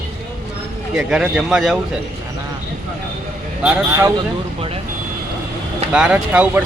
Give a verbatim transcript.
કે ઘરે જમવા જવું છે? બહાર જ ખાવું છે? બહાર જ ખાવું